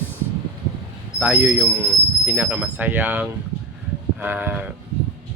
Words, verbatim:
tayo yung pinakamasayang uh,